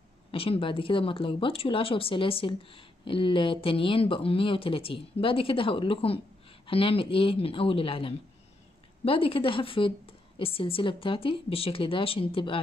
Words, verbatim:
عشان بعد كده ما تلخبطش. والعشرة سلاسل التانيين بقوا مية وتلاتين. بعد كده هقول لكم هنعمل ايه من اول العلامة. بعد كده هفرد السلسلة بتاعتي بالشكل ده عشان تبقى